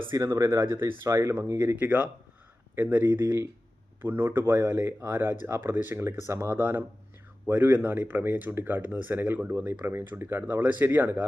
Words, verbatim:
ഫലസ്തീൻ എന്ന് പറയുന്ന രാജ്യത്തെ ഇസ്രായേലും അംഗീകരിക്കുക എന്ന രീതിയിൽ മുന്നോട്ട് പോയാലേ ആ രാജ്യ ആ പ്രദേശങ്ങളിലേക്ക് സമാധാനം വരൂ എന്നാണ് ഈ പ്രമേയം ചൂണ്ടിക്കാട്ടുന്നത്. സെനഗൽ കൊണ്ടുവന്ന ഈ പ്രമേയം ചൂണ്ടിക്കാട്ടുന്നത് വളരെ ശരിയാണ്.